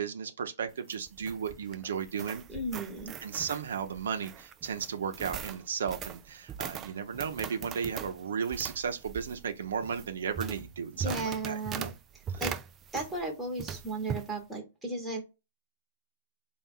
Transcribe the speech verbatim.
business perspective, just do what you enjoy doing, Mhm. and somehow the money tends to work out in itself. And uh, you never know, maybe one day you have a really successful business making more money than you ever need doing something like that. Yeah. Like that's what I've always wondered about, like because I